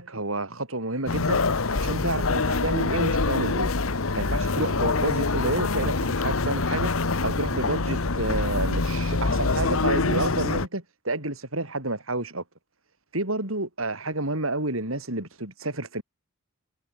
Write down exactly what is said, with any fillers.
هو خطوة مهمة جدًا عشان تعرف تعمل إيه ما ينفعش تروح تقعد أو تروح ببادجت مش أحسن حاجة الأفضل إن أنت تأجل السفرية لحد ما تحوّش أكتر. في برضه آآ حاجة مهمة أوي للناس اللي بت بتسافر في